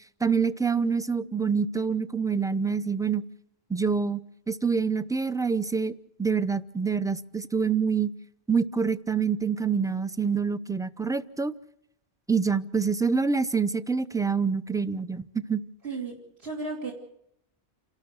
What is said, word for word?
también le queda a uno eso bonito, uno como el alma, de decir, bueno, yo estuve ahí en la tierra, hice, de verdad, de verdad estuve muy, muy correctamente encaminado haciendo lo que era correcto y ya, pues eso es lo, la esencia que le queda a uno, creería yo. Sí, yo creo que